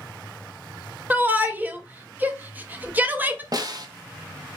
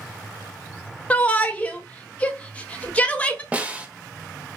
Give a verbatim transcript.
Who are you? Get, get away from